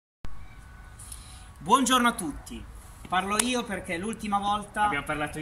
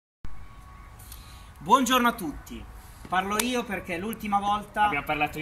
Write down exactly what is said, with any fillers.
Buongiorno a tutti, parlo io perché l'ultima volta abbiamo parlato